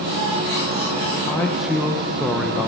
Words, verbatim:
I feel sorry about